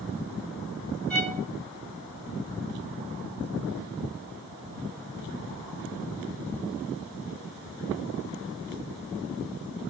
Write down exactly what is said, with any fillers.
(no speech)